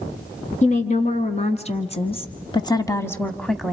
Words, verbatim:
He made no more remonstrances, but set about his work quickly.